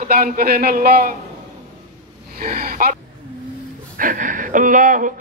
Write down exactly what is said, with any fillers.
দান করেন আল্লাহ। আল্লাহ